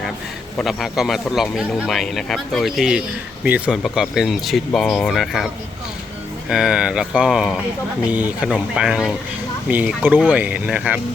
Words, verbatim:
ครับพลพักก็มาทดลองเมนูใหม่นะครับโดยที่มีส่วนประกอบเป็นชีสบอลนะครับอ่าแล้วก็มีขนมปังมีกล้วยนะครับ